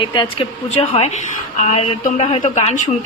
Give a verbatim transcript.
এতে আজকে পুজো হয় আর তোমরা হয়তো গান শুনতে